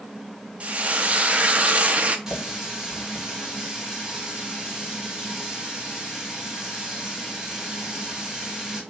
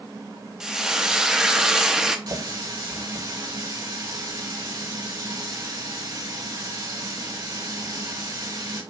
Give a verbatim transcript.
(no speech)